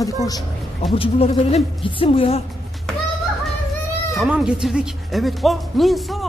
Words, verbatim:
Hadi koş. Abur cuburları verelim. Gitsin bu ya. Baba hazırım. Tamam getirdik. Evet. Oh Nisa.